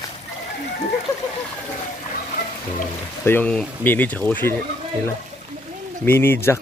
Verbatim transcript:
Hmm. Ito yung mini jacuzzi nila. Mini jacuzzi.